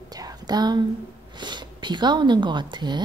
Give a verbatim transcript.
자, 그 다음 비가 오는 것 같은